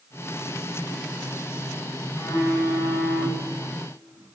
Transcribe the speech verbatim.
(no speech)